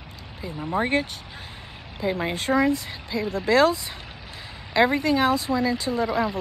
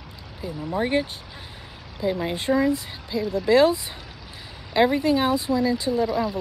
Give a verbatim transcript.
Pay my mortgage, pay my insurance, pay the bills. Everything else went into little envelopes.